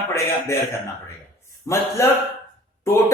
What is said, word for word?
पड़ेगा, बेयर करना पड़ेगा। मतलब टोटल